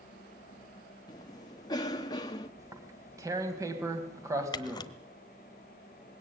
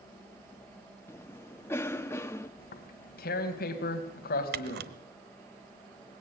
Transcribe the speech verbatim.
Tearing paper across the room.